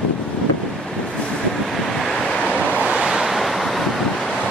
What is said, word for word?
(no speech)